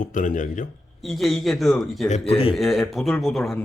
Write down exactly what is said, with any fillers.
없다는 이야기죠? 이게 이게 더 이게 예, 예, 예, 보들보들한